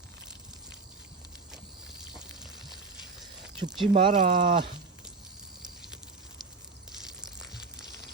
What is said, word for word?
죽지 마라.